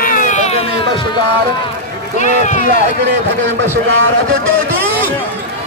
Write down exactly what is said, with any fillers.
Bashgar, Bashgar,